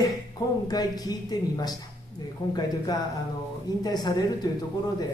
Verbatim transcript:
今回聞いてみました。今回というかあの引退されるというところで